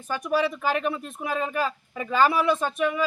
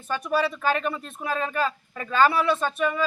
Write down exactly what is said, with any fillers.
స్వచ్ఛ భారత్ కార్యక్రమం తీసుకున్నారు కనుక మరి గ్రామాల్లో స్వచ్ఛంగా